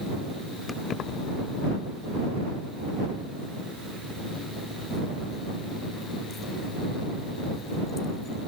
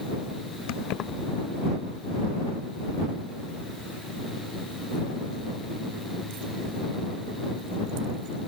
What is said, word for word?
(no speech)